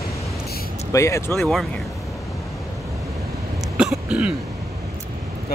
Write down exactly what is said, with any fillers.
But yeah, it's really warm here.